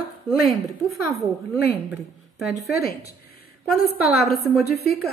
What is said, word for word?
lembre, por favor, lembre. Então, é diferente. Quando as palavras se modificam,